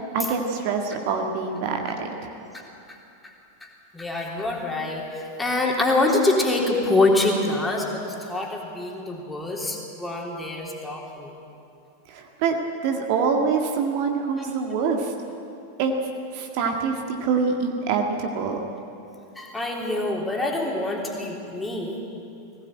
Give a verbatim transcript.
I get stressed about being bad at it. Yeah, you are right. And I wanted to take a poetry class, but the thought of being the worst one there stopped me. But there's always someone who's the worst. It's statistically inevitable. I know, but I don't want to be me.